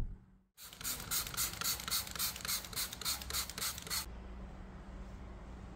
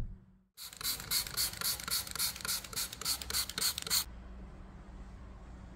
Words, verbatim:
(no speech)